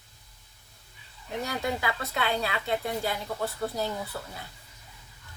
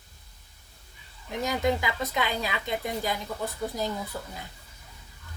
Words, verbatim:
Ganyan, tapos kain niya, akit yan dyan, ikukuskus niya yung nguso niya.